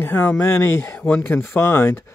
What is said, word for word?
how many one can find